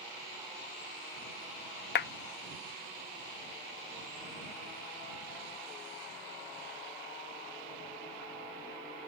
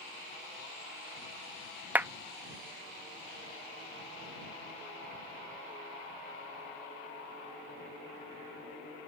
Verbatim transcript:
(no speech)